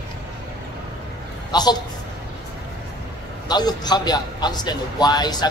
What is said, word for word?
然后，然后又他们俩 understand the why